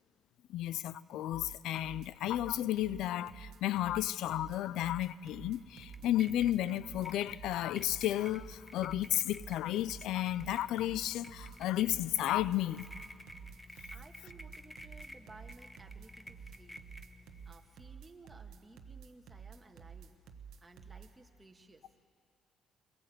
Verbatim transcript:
Yes, of course. And I also believe that my heart is stronger than my pain. And even when I forget, uh, it still uh, beats with courage, and that courage uh, lives inside me. I feel motivated by my ability to feel. Uh, feeling uh, deeply means I am alive and life is precious.